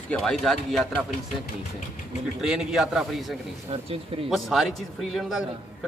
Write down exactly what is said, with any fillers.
कि हवाई जहाज की यात्रा फ्री से कि नहीं से, ट्रेन की यात्रा फ्री से कि नहीं से, हर चीज फ्री, वो सारी चीज फ्री लेने लग रही।